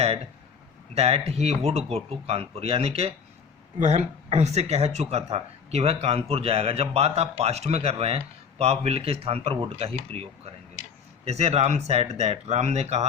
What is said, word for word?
said that he would go to Kanpur, यानी कि वह हमसे कह चुका था कि वह कानपुर जाएगा। जब बात आप पास्ट में कर रहे हैं तो आप विल के स्थान पर वुड का ही प्रयोग करेंगे। जैसे राम said that, राम ने कहा